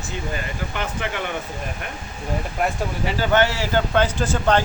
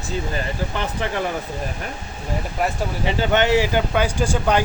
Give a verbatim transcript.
জি ভাই, এটা পাঁচটা কালার আছে ভাই। হ্যাঁ, এটা প্রাইসটা বলি। এটা ভাই, এটা প্রাইসটা হচ্ছে